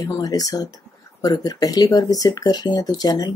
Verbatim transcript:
हमारे साथ, और अगर पहली बार विजिट कर रहे हैं तो चैनल